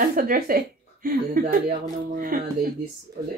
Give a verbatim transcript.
Sa dress eh. Dinadali ako ng mga ladies ulit.